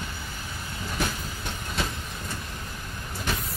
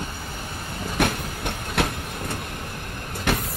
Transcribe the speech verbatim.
(no speech)